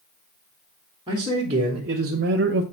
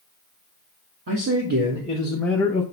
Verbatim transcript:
I say again, it is a matter of